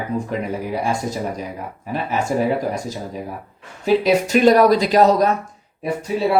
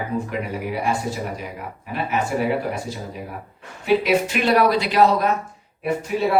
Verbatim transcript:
Move करने लगेगा, ऐसे चला जाएगा, है ना, ऐसे रहेगा तो ऐसे चला जाएगा। फिर एफ थ्री लगाओगे तो क्या होगा, एफ थ्री लगा